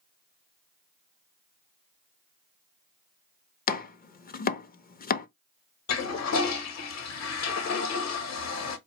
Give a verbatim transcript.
(no speech)